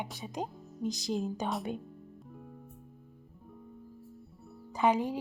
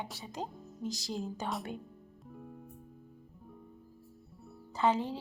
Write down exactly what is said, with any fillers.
একসাথে মিশিয়ে নিতে হবে। থালির